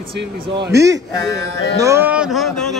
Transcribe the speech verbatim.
It's in his eyes. Me? Yeah. No, no, no, no.